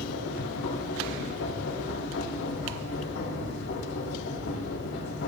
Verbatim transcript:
(no speech)